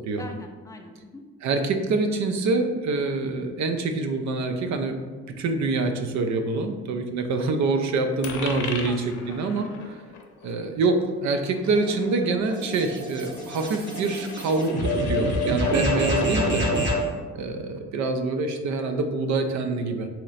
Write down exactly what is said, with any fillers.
diyor. Aynen, aynen. Hı hı. Erkekler içinse, eee, en çekici bulunan erkek, hani, bütün dünya için söylüyor bunu. Tabii ki ne kadar doğru şey yaptığını bilemem ilgi çektiğini ama, eee, yok, erkekler için de gene şey, eee, hafif bir kavruk diyor. Yani bembeyaz değil de, eee, biraz böyle, işte, herhâlde buğday tenli gibi.